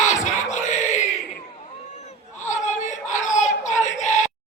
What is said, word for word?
আশা করি